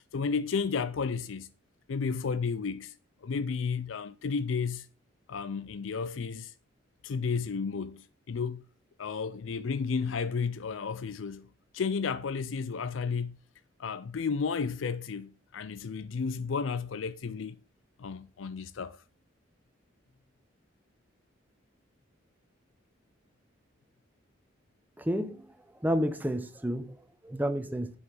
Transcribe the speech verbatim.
So when they change their policies, maybe four day weeks, or maybe um, three days um, in the office, two days remote, you know, or they bring in hybrid or office rules, changing their policies will actually uh, be more effective and it will reduce burnout collectively um, on the staff. Okay, that makes sense too. That makes sense.